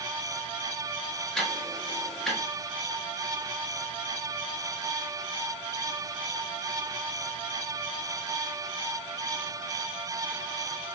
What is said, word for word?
(no speech)